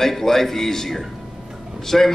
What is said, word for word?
Make life easier. Say